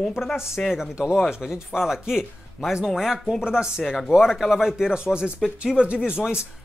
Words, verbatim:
compra da SEGA mitológico. A gente fala aqui, mas não é a compra da SEGA. Agora que ela vai ter as suas respectivas divisões